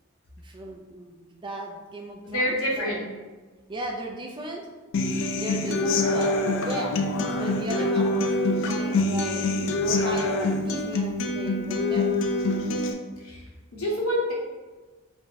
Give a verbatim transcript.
from that Game of Thrones. They're different. Yeah, they're different. They're different, but yeah, but the other one, like, Empire and Disney, they go there. Just one thing.